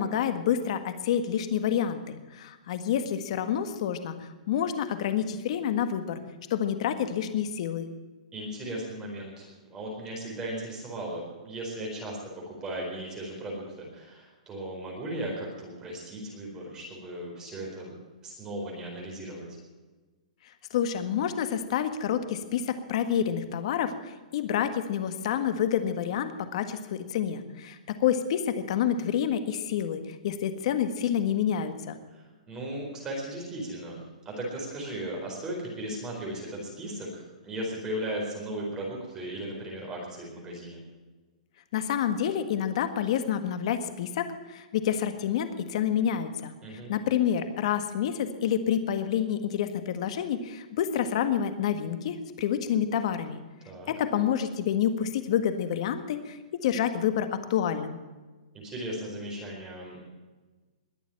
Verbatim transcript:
Помогает быстро отсеять лишние варианты. А если все равно сложно, можно ограничить время на выбор, чтобы не тратить лишние силы. Интересный момент. А вот меня всегда интересовало, если я часто покупаю одни и те же продукты, то могу ли я как-то упростить выбор, чтобы все это снова не анализировать? Слушай, можно составить короткий список проверенных товаров и брать из него самый выгодный вариант по качеству и цене. Такой список экономит время и силы, если цены сильно не меняются. Ну, кстати, действительно. А тогда скажи, а стоит ли пересматривать этот список, если появляются новые продукты или, например, акции в магазине? На самом деле иногда полезно обновлять список, ведь ассортимент и цены меняются. Мгм. Например, раз в месяц или при появлении интересных предложений быстро сравнивать новинки с привычными товарами. Это Так. поможет тебе не упустить выгодные варианты и держать выбор актуальным. Интересное замечание.